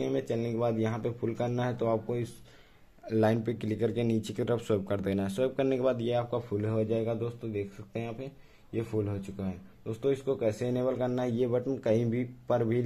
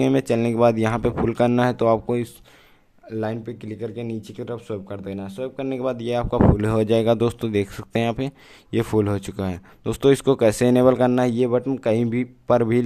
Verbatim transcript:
में चलने के बाद यहाँ पे फुल करना है तो आपको इस लाइन पे क्लिक करके नीचे की तरफ स्वाइप कर देना है। स्वाइप करने के बाद ये आपका फुल हो जाएगा। दोस्तों देख सकते हैं यहाँ पे ये फुल हो चुका है। दोस्तों इसको कैसे इनेबल करना है, ये बटन कहीं भी पर भी